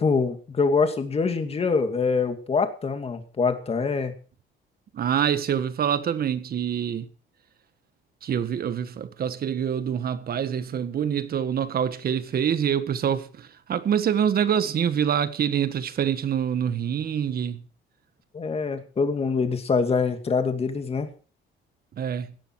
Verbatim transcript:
Pô, o que eu gosto de hoje em dia é o Poatan, mano. Poatan é. Ah, esse eu ouvi falar também, que, que eu vi, eu vi, fa- por causa que ele ganhou de um rapaz, aí foi bonito o nocaute que ele fez, e aí o pessoal. Aí eu comecei a ver uns negocinhos, vi lá que ele entra diferente no, no ringue. É, todo mundo, eles fazem a entrada deles, né? É.